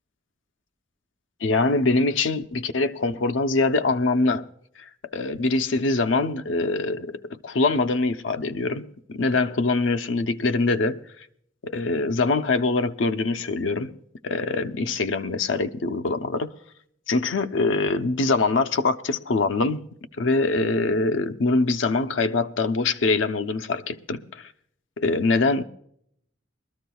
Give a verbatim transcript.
Yani benim için bir kere konfordan ziyade anlamlı. Ee, Biri istediği zaman e, kullanmadığımı ifade ediyorum. Neden kullanmıyorsun dediklerinde de e, zaman kaybı olarak gördüğümü söylüyorum. E, Instagram vesaire gibi uygulamaları. Çünkü e, bir zamanlar çok aktif kullandım ve e, bunun bir zaman kaybı, hatta boş bir eylem olduğunu fark ettim. E, neden?